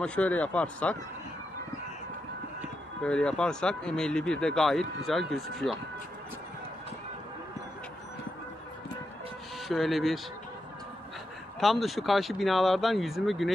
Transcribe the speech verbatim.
Ama şöyle yaparsak, böyle yaparsak M elli bir de gayet güzel gözüküyor. Şöyle bir, tam da şu karşı binalardan yüzümü güneş